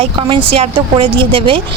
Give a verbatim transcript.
Like comment share তো করে দিয়ে দেবে।